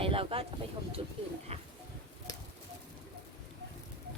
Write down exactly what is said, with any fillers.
เราก็จะไปชมจุดอื่นค่ะ